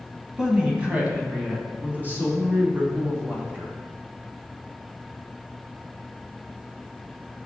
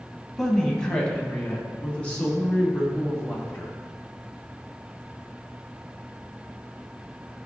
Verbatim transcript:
"Funny," cried Henriette, with a silvery ripple of laughter.